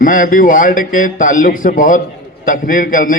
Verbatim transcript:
मैं अभी वार्ड के ताल्लुक से बहुत तकरीर करने